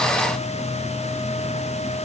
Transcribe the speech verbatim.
(no speech)